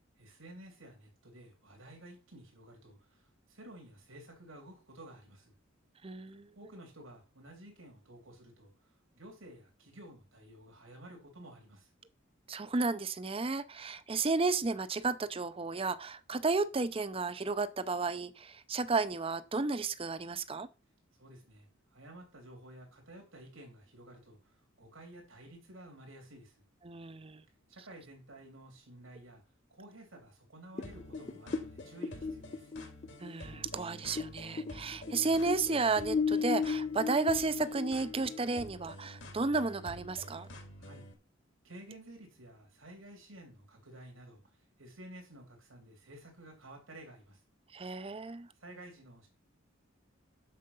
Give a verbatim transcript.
エスエヌエス やネットで話題が一気に広がると、世論や政策が動くことがあります。多くの人が同じ意見を投稿すると、行政や企業の対応が早まることもあります。そうなんですね。エスエヌエス で間違った情報や偏った意見が広がった場合、社会にはどんなリスクがありますか？そうですね。誤った情報や偏った意見が広がると、誤解や対立が生まれやすいです。うーん、社会全体の信頼や公平さが損なわれることもあるので注意が必要です。うーん、怖いですよね。エスエヌエス やネットで話題が政策に影響した例にはどんなものがありますか？はい、軽減税率や災害支援の拡大など、エスエヌエス の拡散で政策が変わった例があります。へえ。災害時の